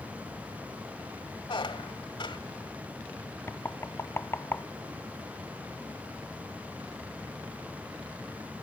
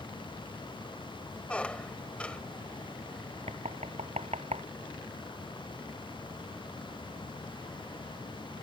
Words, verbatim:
(no speech)